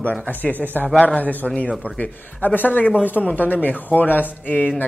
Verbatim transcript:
Así es, estas barras de sonido, porque a pesar de que hemos visto un montón de mejoras en la